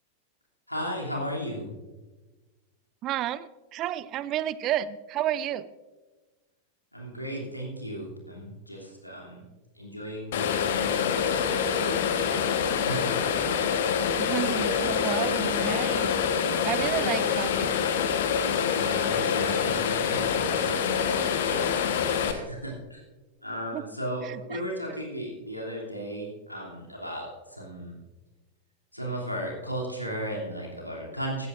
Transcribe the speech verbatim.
Hi, how are you? Han, hi, I'm really good. How are you? I'm great, thank you. I'm just um enjoying the Wow, nice. I really like coffee. um so we were talking the the other day um about some some of our culture and like of our country